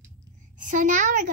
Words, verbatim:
So now we're going